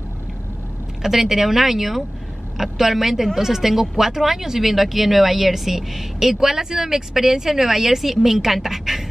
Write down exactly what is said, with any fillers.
Catherine tenía un año actualmente, entonces tengo cuatro años viviendo aquí en Nueva Jersey. ¿Y cuál ha sido mi experiencia en Nueva Jersey? Me encanta.